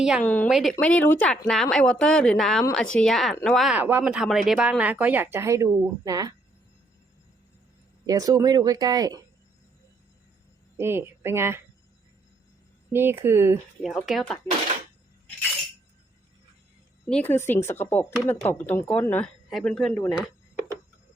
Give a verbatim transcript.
ยังไม่ได้ไม่ได้รู้จักน้ำไอวอเตอร์หรือน้ำอัจฉริยะนะว่าว่ามันทำอะไรได้บ้างนะก็อยากจะให้ดูนะเดี๋ยวซูมให้ดูใกล้ๆนี่เป็นไงนี่คือเดี๋ยวเอาแก้วตักดูนี่คือสิ่งสกปรกที่มันตกตรงก้นนะให้เพื่อนๆดูนะ